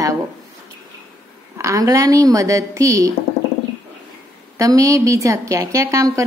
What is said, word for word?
આવો આંગળાની મદદથી તમે બીજા કયા કયા કામ કરી